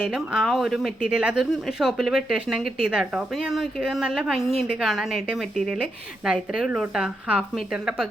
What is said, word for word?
ആയാലും ആ ഒരു മെറ്റീരിയൽ അതൊരു ഷോപ്പിൽ വെട്ടേഷനും കിട്ടിയതാട്ടോ. അപ്പോൾ ഞാൻ നോക്കി നല്ല ഭംഗിയുണ്ട് കാണാനായിട്ട് മെറ്റീരിയൽ. ഇതാ ഇത്രയേ ഉള്ളൂ കേട്ടോ. ഹാഫ് മീറ്ററിൻ്റെ